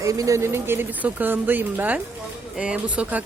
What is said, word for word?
Eminönü'nün yeni bir sokağındayım ben. Ee, bu sokak